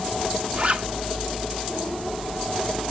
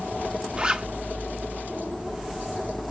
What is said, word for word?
(no speech)